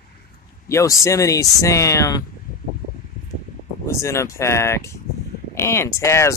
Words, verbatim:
Yosemite Sam was in a pack, and Taz